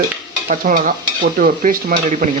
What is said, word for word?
பச்சை மிளகா போட்டு ஒரு பேஸ்ட் மாதிரி ரெடி பண்ணிக்கணும்.